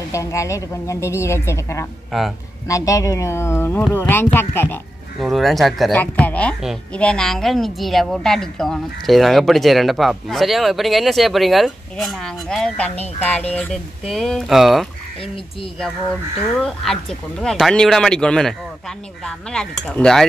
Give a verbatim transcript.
தேங்காயில் இது கொஞ்சம் திரி வச்சிருக்கிறோம். மற்றது நூறு கிராம் சர்க்கரை நூறு கிராம் சர்க்கரை சர்க்கரை இதை நாங்கள் மிக்சியில் போட்டு அடிக்கணும். சரி, நாங்கள் எப்படி செய்கிறேன் பார்ப்போம். சரியா, இப்போ நீங்கள் என்ன செய்ய போகிறீங்க? இதை நாங்கள் தண்ணி காலை எடுத்து மிக்சிக்கு போட்டு அடிச்சு கொண்டு தண்ணி விடாமல் அடிக்கணும். தண்ணி விடாமல் அடிக்கணும்.